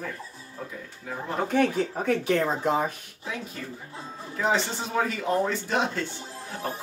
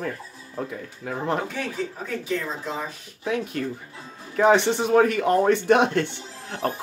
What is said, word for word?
Here. Okay, never mind. Okay, okay, gamer gosh. Thank you. Guys, this is what he always does. Oh,